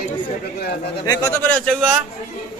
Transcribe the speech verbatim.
কত করে আছে